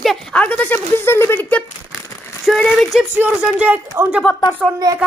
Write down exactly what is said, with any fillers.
Arkadaşlar bugün sizlerle birlikte şöyle bir cips yiyoruz. Önce önce patlar sonra yakar.